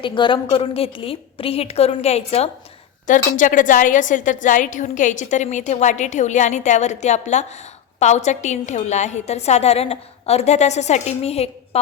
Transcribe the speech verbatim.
गरम करून घेतली, प्रीहीट करून घ्यायचं। तर तुमच्याकडे जाळी असेल तर जाळी ठेवून घ्यायची। तर मी इथे वाटी ठेवली आणि त्यावरती आपला पावचा टीन ठेवला आहे। तर साधारण अर्ध्या तासासाठी मी हे पाव